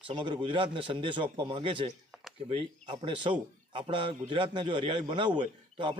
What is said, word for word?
સમગ્ર ગુજરાતને સંદેશો આપવા માંગે છે કે ભાઈ આપણે સૌ આપણા ગુજરાતને જો હરિયાળી બનાવવું હોય તો આપણે